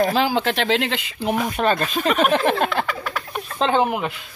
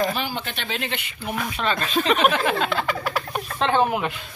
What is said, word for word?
Emang pakai cabai ini guys, ngomong salah guys. Salah ngomong guys.